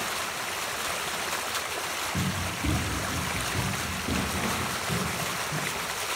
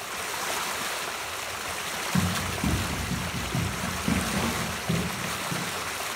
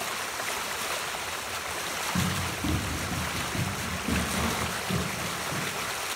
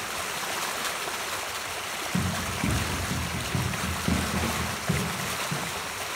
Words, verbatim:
(no speech)